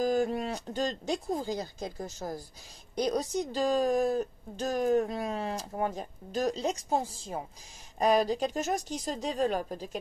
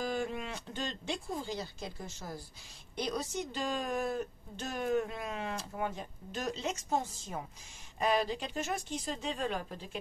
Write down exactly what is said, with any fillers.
de découvrir quelque chose et aussi de, de comment dire, de l'expansion, euh, de quelque chose qui se développe, de quelque